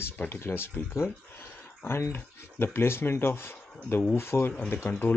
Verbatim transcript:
this particular speaker, and the placement of the woofer and the control